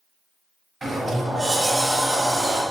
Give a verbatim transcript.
(no speech)